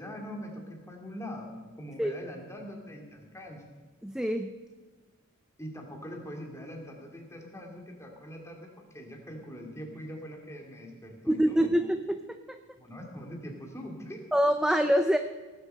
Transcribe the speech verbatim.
ah, no, me toqué para algún lado, como sí. voy adelantándote y te alcanzo. Sí. Y tampoco le puedes ir adelantándote y te descanso que te va a coger la tarde porque ella calculó el tiempo y ella fue la que me despertó y todo. Como no, estamos de tiempo súper. Todo mal, o sea,